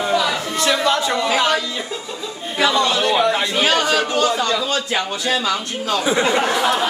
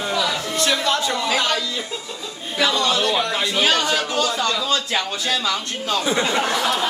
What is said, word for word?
先发全部大一，要喝完大一，你要喝多少跟我讲，我现在马上去弄。